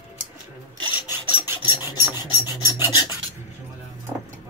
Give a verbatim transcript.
Gusto mo lang